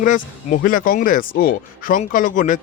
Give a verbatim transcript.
কংগ্রেস, মহিলা কংগ্রেস ও সংখ্যালঘু